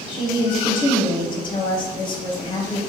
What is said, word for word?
She used continually to tell us this was a happy